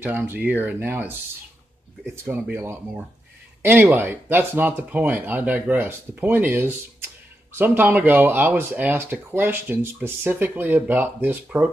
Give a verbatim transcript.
times a year, and now it's it's going to be a lot more. Anyway, that's not the point. I digress. The point is, some time ago, I was asked a question specifically about this protein.